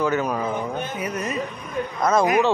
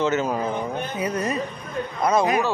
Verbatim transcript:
ஓடிடும். எது ஆனால் ஊட